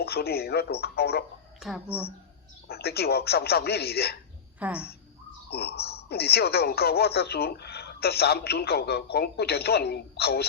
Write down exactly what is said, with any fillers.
หกศูนย์นี่เนาะตัวเก่าเนาะค่ะปูตะกี้ออกซ้ำๆนี่ดีเด้ค่ะอืมที่เที่ยวแต่ของเก่าว่าแต่ศูนย์แต่สามศูนย์เก่ากับของผู้จัดทอนเขา